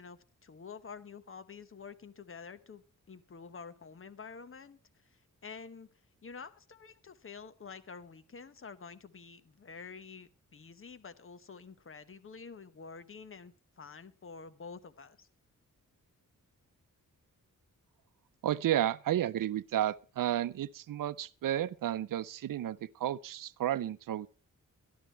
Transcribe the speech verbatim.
of two of our new hobbies working together to improve our home environment. And, you know, I'm starting to feel like our weekends are going to be very busy, but also incredibly rewarding and fun for both of us. Oh yeah, I agree with that. And it's much better than just sitting on the couch scrolling through